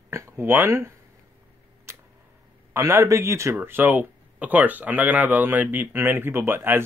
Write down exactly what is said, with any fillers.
One, I'm not a big YouTuber, so of course I'm not gonna have that many many people. But as